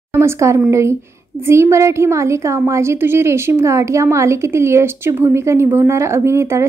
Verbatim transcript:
नमस्कार मंडळी, झी मराठी मालिका माझी तुझी रेशीम गाठ या मालिकेतील यशची भूमिका निभावणारा अभिनेता